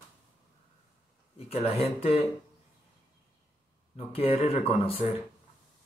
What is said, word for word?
y que la gente no quiere reconocer.